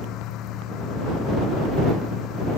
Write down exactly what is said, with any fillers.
(no speech)